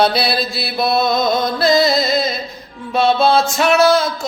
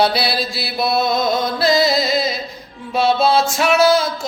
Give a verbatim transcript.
জীবনে বাবা ছাড়া